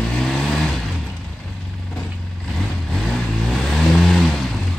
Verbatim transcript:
(no speech)